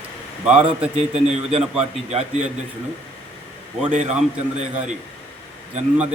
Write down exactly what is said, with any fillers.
భారత చైతన్య యువజన పార్టీ జాతీయ అధ్యక్షులు కోడే రామచంద్రయ్య గారి జన్మదిన